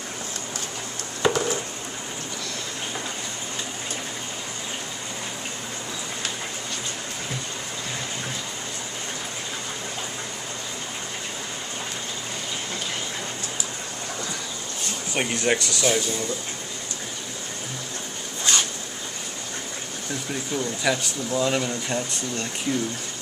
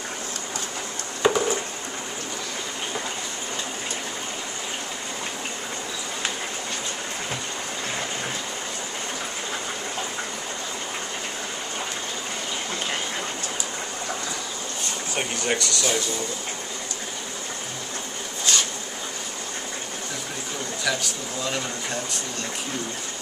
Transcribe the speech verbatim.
It's like he's exercising with it. That's pretty cool. Attach to the bottom and attach to the cube.